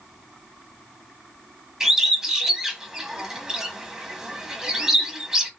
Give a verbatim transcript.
(no speech)